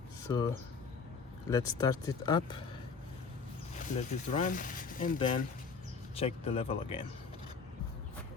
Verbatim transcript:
So let's start it up, let it run, and then check the level again.